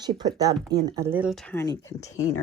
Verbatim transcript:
She put that in a little tiny container.